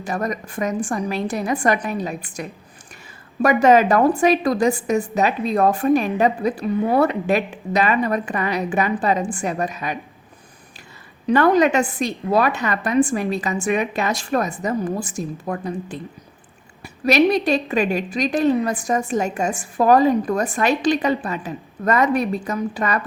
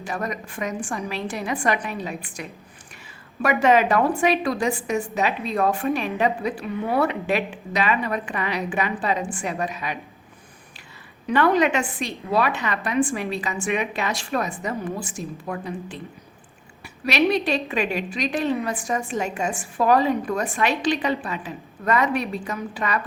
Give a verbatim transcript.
our friends and maintain a certain lifestyle. But the downside to this is that we often end up with more debt than our grandparents ever had. Now let us see what happens when we consider cash flow as the most important thing. When we take credit, retail investors like us fall into a cyclical pattern where we become trapped